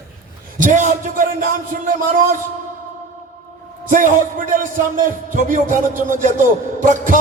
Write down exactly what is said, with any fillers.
যে আর্যকরের নাম শুনলে মানুষ সেই হসপিটালের সামনে ছবি ওঠানোর জন্য যেত প্রখ্যাত